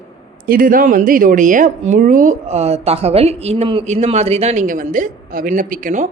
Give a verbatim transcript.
இதுதான் வந்து இதோடைய முழு தகவல். இந்த இந்த மாதிரி தான் நீங்கள் வந்து விண்ணப்பிக்கணும்.